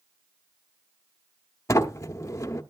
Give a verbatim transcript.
(no speech)